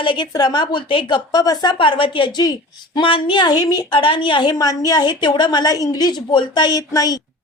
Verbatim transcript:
लगेच रमा बोलते, गप्प बसा पार्वती आजी, मान्य आहे मी अडाणी आहे, मान्य आहे तेवढं मला इंग्लिश बोलता येत नाही.